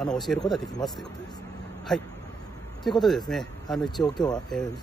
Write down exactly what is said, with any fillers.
あの教えることができますということです。はい。ということでですね、あの一応今日は、えー、